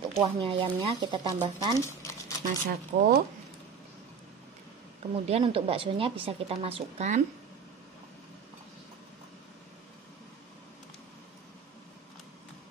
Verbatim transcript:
Untuk kuahnya ayamnya kita tambahkan masako. Kemudian untuk baksonya bisa kita masukkan